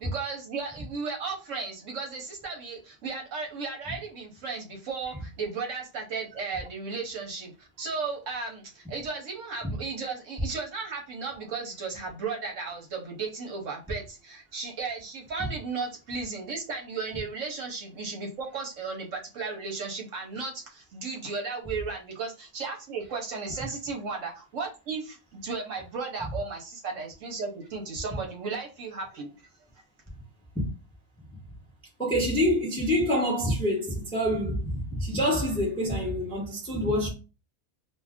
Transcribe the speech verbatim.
because we, are, we were all friends. Because the sister we we had we had already been friends before the brother started uh, the relationship. So um, it was even it was it, she was not happy, not because it was her brother that I was double dating over, but she uh, she found it not pleasing. This time you are in a relationship, you should be focused on a particular relationship and not do the other way around. Because she asked me a question, a sensitive one, that what if it were my brother or my sister that is doing something to somebody? Will I feel happy? Okay, she didn't she didn't come up straight to tell you. She just used a place and you understood what she